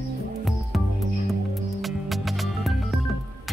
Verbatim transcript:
(no speech)